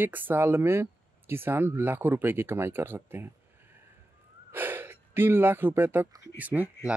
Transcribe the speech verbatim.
एक साल में किसान लाखों रुपए की कमाई कर सकते हैं। तीन लाख रुपए तक इसमें